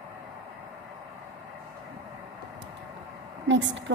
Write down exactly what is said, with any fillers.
Next